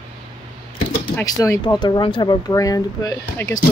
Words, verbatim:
I accidentally bought the wrong type of brand, but I guess